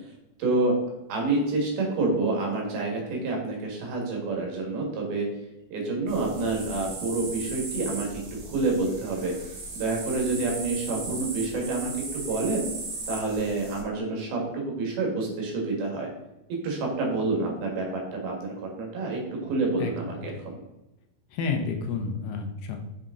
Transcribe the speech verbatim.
তো আমি চেষ্টা করব আমার জায়গা থেকে আপনাকে সাহায্য করার জন্য। তবে এজন্য আপনার আ পুরো বিষয়টি আমাকে একটু খুলে বলতে হবে। দয়া করে যদি আপনি সম্পূর্ণ বিষয়টা আমাকে একটু বলেন, তাহলে আমার জন্য সবটুকু বিষয় বুঝতে সুবিধা হয়। একটু সবটা বলুন আপনার ব্যাপারটা বা আপনার ঘটনাটা একটু খুলে বলুন একদম। আমাকে এখন। হ্যাঁ, দেখুন আ সব